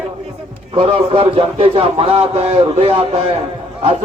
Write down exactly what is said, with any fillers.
खरोखर जनतेच्या मनात आहे, हृदयात आहे.